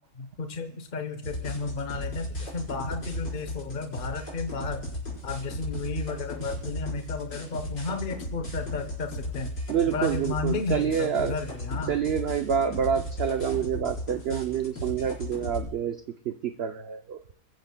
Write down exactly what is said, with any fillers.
कुछ इसका यूज करके हम लोग बना लेते हैं। तो इसमें बाहर के जो देश हो गए, भारत के बाहर आप जैसे यूएई वगैरह बात करें, अमेरिका वगैरह, तो आप वहाँ भी एक्सपोर्ट कर कर सकते हैं। बिल्कुल बिल्कुल। चलिए चलिए भाई, बड़ा अच्छा लगा मुझे बात करके। हमने भी समझा कि जो है आप जो है इसकी खेती कर रहे हैं।